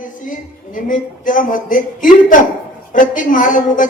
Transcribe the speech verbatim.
निमित्तामध्ये कीर्तन प्रत्येक महाराज लोकांच्या